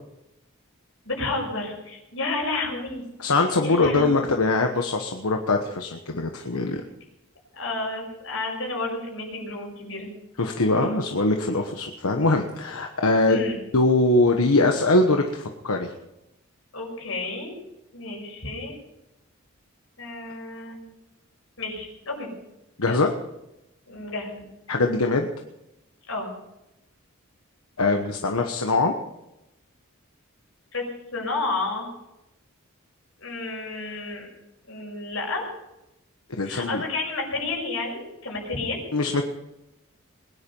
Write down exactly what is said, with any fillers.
بتهزر يا لهوي. بس عندي سبورة قدام المكتب، يعني قاعد بص على السبورة بتاعتي، فعشان كده جت في بالي يعني. آه عندنا برضه في ميتنج روم كبير. شفتي بقى، بس بقول لك في الأوفيس وبتاع. المهم آه امم دوري أسأل، دورك تفكري. اوكي ماشي. آه ماشي اوكي. جاهزة؟ جاهز. الحاجات دي جماد؟ اه آه بنستعملها في الصناعة؟ في الصناعة. مم... لا. الإنسان قصدك يعني ماتيريال، يعني كماتيريال. مش مت...